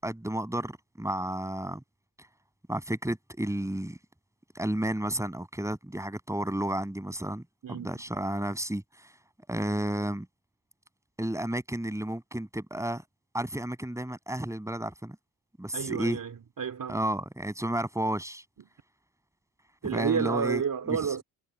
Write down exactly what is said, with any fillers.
قد ما اقدر مع مع فكرة الألمان مثلا أو كده. دي حاجة تطور اللغة عندي مثلا، مم. أبدأ أشتغل على نفسي. آم، الأماكن اللي ممكن تبقى عارف، في أماكن دايما أهل البلد عارفينها بس ايوه ايوه إيه، ايوه ايوه فاهمك. اه يعني انتوا ما يعرفوهاش. اللي فاهم هي اللي هو الأ- ايه، يعتبر مش